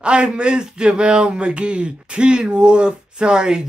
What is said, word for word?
I miss JaVale McGee. Teen Wolf. Sorry,